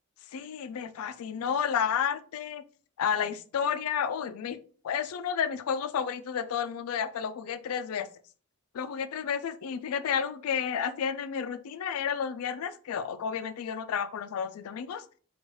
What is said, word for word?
Sí, me fascinó la arte, a la historia. Uy, mi- es uno de mis juegos favoritos de todo el mundo y hasta lo jugué tres veces. Lo jugué tres veces y fíjate, algo que hacían en mi rutina era los viernes, que o- obviamente yo no trabajo los sábados y domingos.